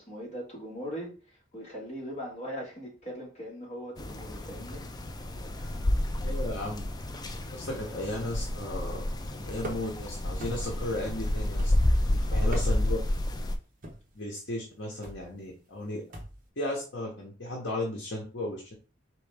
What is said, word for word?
اسمه ايه ده توجوموري ويخليه يغيب عن الوعي عشان يتكلم كأنه هو توجوموري، فاهمني؟ ايوه يا عم لسه كانت ايام يا اسطى، ايام موت بس عاوزين لسه نكرر الايام دي تاني يا اسطى. يعني مثلا نروح بلاي ستيشن مثلا، يعني او ن- في يا اسطى كان في حد عارض بلاي ستيشن اتنين او بلاي ستيشن